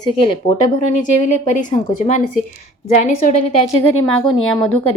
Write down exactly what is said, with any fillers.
केले. पोटभरणी जेविले परी संकोचे मानसी. जाणे सोडले त्याची घरी मागून या मधुकरी